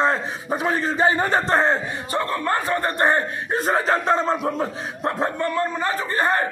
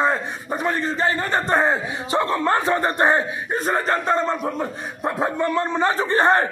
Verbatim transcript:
लक्ष्मण जी की गाय नहीं देते हैं, सबको मान सम्मान देते हैं, इसलिए जनता ने मन मना चुकी है।